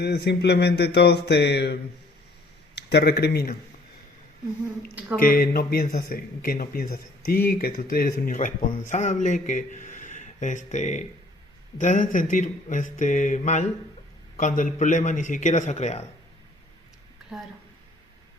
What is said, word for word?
Simplemente todos te, te recriminan. Uh-huh. Que no piensas en, que no piensas en ti, que tú eres un irresponsable, que este te hacen sentir este mal cuando el problema ni siquiera se ha creado. Claro.